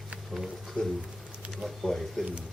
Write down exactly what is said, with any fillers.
เขาขึ้นก็ปล่อยขึ้น